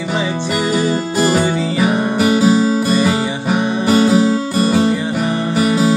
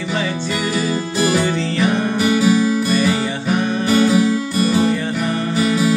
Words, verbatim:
मजबूरियां